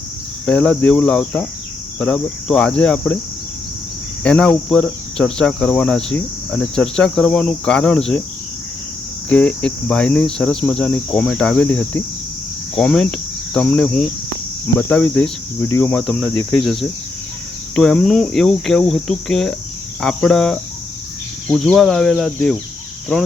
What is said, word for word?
પહેલાં દેવ લાવતા, બરાબર. તો આજે આપણે એના ઉપર ચર્ચા કરવાના છીએ અને ચર્ચા કરવાનું કારણ છે કે એક ભાઈની સરસ મજાની કોમેન્ટ આવેલી હતી. કોમેન્ટ તમને હું બતાવી દઈશ, વિડીયોમાં તમને દેખાઈ જશે. તો એમનું એવું કહેવું હતું કે આપણા પૂજવા લાવેલા દેવ ત્રણ